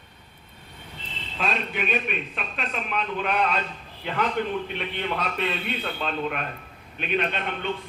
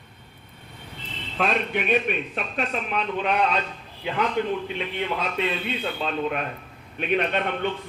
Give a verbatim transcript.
हर जगह पे सबका सम्मान हो रहा है। आज यहाँ पे मूर्ति लगी है, वहाँ पे भी सम्मान हो रहा है। लेकिन अगर हम लोग